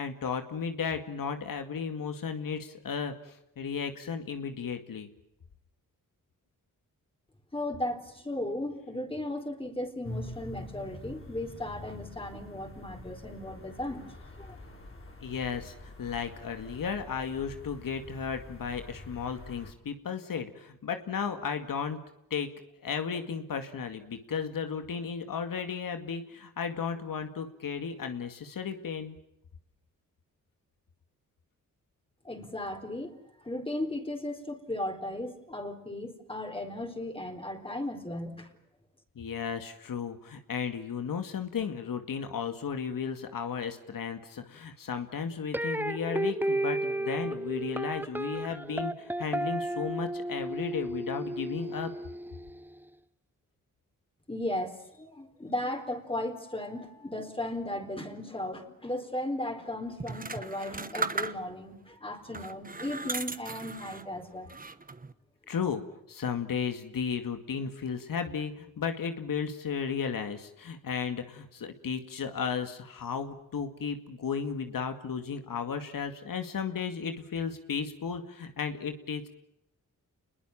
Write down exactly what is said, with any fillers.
and taught me that not every emotion needs a reaction immediately. Oh, that's true. Routine also teaches emotional maturity. We start understanding what matters and what doesn't. Yes, like earlier, I used to get hurt by small things people said, but now I don't take everything personally because the routine is already heavy. I don't want to carry unnecessary pain. Exactly. Routine teaches us to prioritize our peace, our energy, and our time as well. Yes, true. And you know something? Routine also reveals our strengths. Sometimes we think we are weak, but then we realize we have been handling so much every day without giving up. Yes, that a quiet strength, the strength that doesn't shout, the strength that comes from surviving every morning, afternoon, evening, and night as well. True, some days the routine feels heavy, but it builds realize and s- teach us how to keep going without losing ourselves. And some days it feels peaceful and it teaches